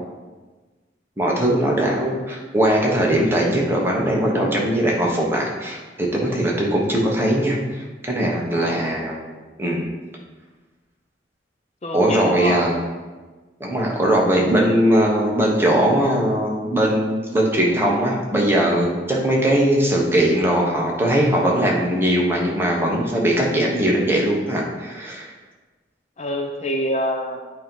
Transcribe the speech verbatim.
Mọi thứ nó đã qua cái thời điểm tệ nhất rồi và nó đang bắt đầu trong cái giai đoạn hồi phục lại, thì tôi nói thiệt là tôi cũng chưa có thấy nha. Cái này là ừm. Ừ, Ủa kiểu rồi ờ, à, đúng rồi, ủa rồi bên bên ờ, bên chỗ ờ, bên bên truyền thông á, bây giờ chắc mấy cái sự kiện rồi họ tôi thấy họ vẫn làm nhiều mà nhưng mà vẫn phải bị cắt giảm nhiều đến vậy luôn hả? ừ thì ờ,